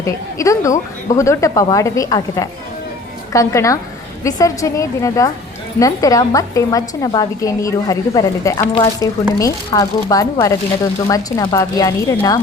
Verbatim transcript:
ಇದೊಂದು ಬಹುದೊಡ್ಡ ಪವಾಡವೇ ಆಗಿದೆ. ಕಂಕಣ ವಿಸರ್ಜನೆ ದಿನದ ನಂತರ ಮತ್ತೆ ಮಜ್ಜನ ಬಾವಿಗೆ ನೀರು ಹರಿದು ಬರಲಿದೆ. ಅಮಾವಾಸ್ಯೆ, ಹುಣ್ಣಿಮೆ ಹಾಗೂ ಭಾನುವಾರ ದಿನದಂದು ಮಜ್ಜನ ಬಾವಿಯ ನೀರನ್ನು